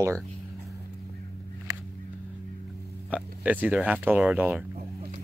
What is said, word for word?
It's either a half dollar or a dollar.